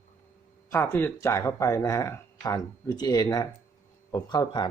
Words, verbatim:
ภาพที่จะจ่ายเข้าไปนะฮะผ่าน วี จี เอ นะฮะผมเข้าผ่าน